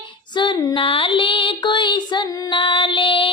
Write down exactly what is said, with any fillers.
सुनना ले कोई सुनना ले।